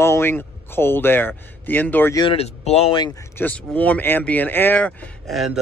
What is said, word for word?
blowing cold air. The indoor unit is blowing just warm ambient air, and